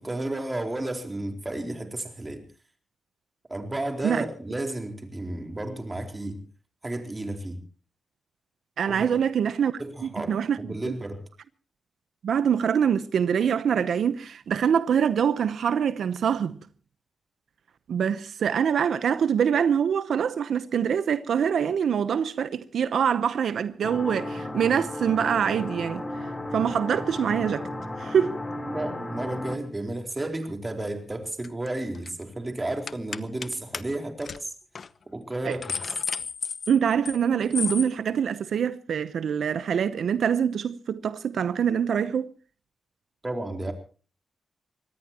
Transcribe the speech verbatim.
القاهرة ولا في, ال... في أي حتة ساحلية. أربعة ده لا، لازم تبقي برضو معاكي حاجة تقيلة فيه. انا عايز اقول لك ان احنا الصبح احنا حر واحنا وبالليل برد. بعد ما خرجنا من اسكندريه واحنا راجعين دخلنا القاهره، الجو كان حر، كان صهد. بس انا بقى انا كنت في بالي بقى ان هو خلاص، ما احنا اسكندريه زي القاهره يعني، الموضوع مش فرق كتير. اه على البحر هيبقى الجو منسم بقى عادي يعني. فما حضرتش معايا جاكيت. لا، المرة الجاية بيعمل حسابك وتابعي الطقس كويس، وخليكي عارفة إن المدن الساحلية هتطقس والقاهرة طقس. انت عارف ان انا لقيت من ضمن الحاجات الاساسيه في في الرحلات ان انت لازم تشوف الطقس بتاع المكان اللي انت رايحه. طبعا دي